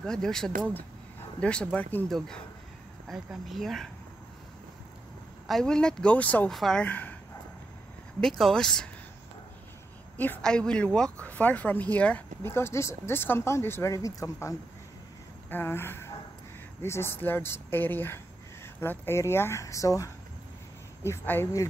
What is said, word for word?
God, there's a dog. There's a barking dog. I come here. I will not go so far because if I will walk far from here, because this this compound is very big compound. Uh, this is large area, lot area. So if I will